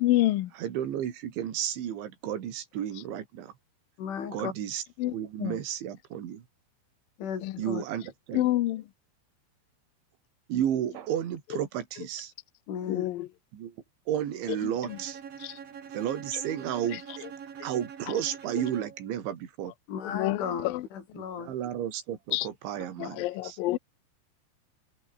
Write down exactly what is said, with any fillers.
Yes. I don't know if you can see what God is doing right now. My God God. is with mercy upon you. Yes, you God. understand? Mm. You own properties. Mm. You own a lot. The Lord is saying, I'll, I'll prosper you like never before. My God. Yes, Lord.